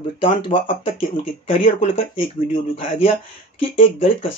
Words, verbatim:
वृत्तांत व अब तक के उनके करियर को लेकर एक वीडियो दिखाया गया कि एक गणित का